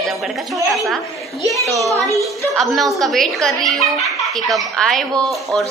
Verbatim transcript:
आजमगढ़ का छोटा सा। तो अब मैं उसका वेट कर रही हूँ कि कब आए वो और